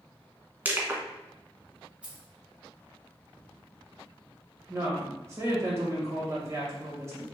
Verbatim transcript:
No, say it that will call that theatrical business.